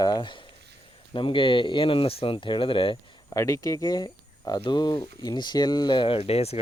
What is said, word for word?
ನಮಗೆ ಏನು ಅನ್ನಿಸ್ತು ಅಂತ ಹೇಳಿದ್ರೆ ಅಡಿಕೆಗೆ ಅದು ಇನಿಷಿಯಲ್ ಡೇಸ್ಗಳು